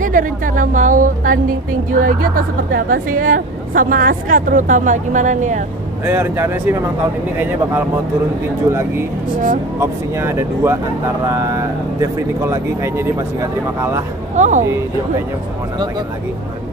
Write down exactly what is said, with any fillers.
Ada rencana mau tanding tinju lagi atau seperti apa sih El? Sama Aska terutama, gimana nih El? Eh, rencananya sih memang tahun ini kayaknya bakal mau turun tinju lagi. Yeah. Opsinya ada dua, antara Jeffrey Nicole lagi, kayaknya dia masih nggak terima kalah. Oh. Jadi dia kayaknya mau nantangin lagi.